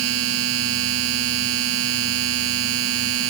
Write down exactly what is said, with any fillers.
(no speech)